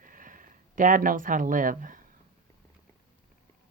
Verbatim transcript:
Dad knows how to live.